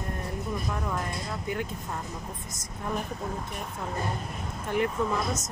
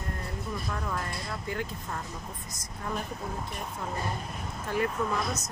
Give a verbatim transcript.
Ε, λίγο να πάρω αέρα, πήρα και φάρμακο φυσικά, αλλά έχω πολύ κέφαλο. Καλή εβδομάδα.